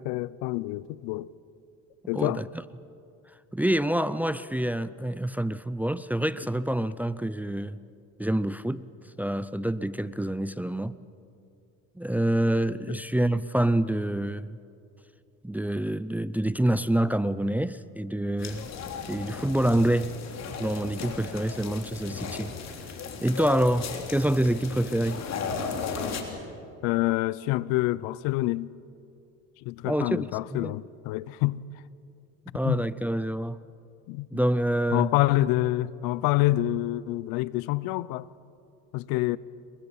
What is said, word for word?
très fan de football. Et Oh, toi? d'accord. Oui, moi, moi, je suis un, un- un fan de football. C'est vrai que ça fait pas longtemps que je j'aime le foot. Ça, ça date de quelques années seulement. Euh, je suis un fan de, de, de, de l'équipe nationale camerounaise et, de, et du football anglais. Donc, mon équipe préférée, c'est Manchester City. Et toi, alors, quelles sont tes équipes préférées? Euh, je suis un peu barcelonais. Je suis très Ah, fan tu es de Barcelone. Barcelone. Oui. Oh, d'accord, je vois. Donc, On euh, va parler de, on va parler de, de la Ligue des Champions ou pas? Parce que